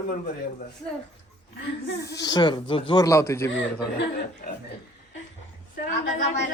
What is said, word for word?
बरोबर आहे एकदा सर जो जोर लावते जेबीवर थोडा